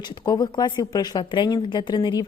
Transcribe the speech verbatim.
початкових класів пройшла тренінг для тренерів